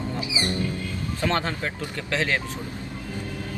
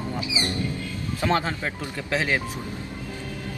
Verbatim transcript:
हूँ आपका समाधान पेट्रोल के पहले एपिसोड में।